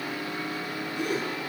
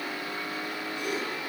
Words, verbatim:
(no speech)